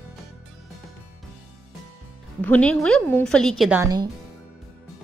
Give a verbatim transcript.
भुने हुए मूंगफली के दाने,